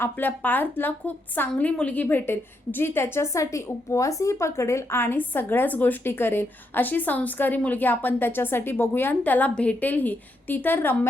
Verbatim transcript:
आपल्या पार्थला खूप चांगली मुलगी भेटेल, जी त्याच्यासाठी उपवासही पकडेल आणि सगळ्याच गोष्टी करेल, अशी संस्कारी मुलगी आपण त्याच्यासाठी बघूया आणि त्याला भेटेलही. ती तर रम्या